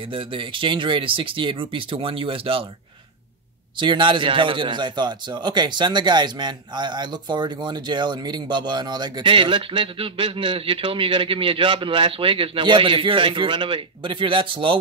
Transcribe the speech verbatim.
The the exchange rate is sixty-eight rupees to one U S dollar. So you're not as yeah, intelligent I as I thought. So okay, send the guys, man. I, I look forward to going to jail and meeting Bubba and all that good hey, stuff. Hey, let's let's do business. You told me you're gonna give me a job in Las Vegas. Now yeah, why but are you if you're, trying if you're, to run away? But if you're that slow.